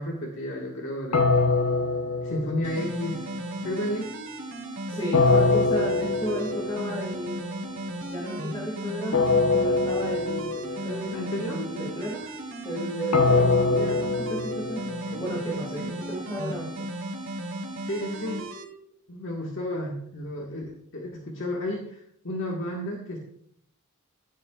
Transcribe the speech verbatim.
repetida, yo creo, de Sinfonía en Berlín. Sí, porque esa de hecho él tocaba en ya no está de programa, pero estaba en el anterior, de Clara, el de bueno, ¿qué pasa? ¿Qué te gustaba de la música? Sí, sí, me gustaba, lo, eh, escuchaba, hay una banda que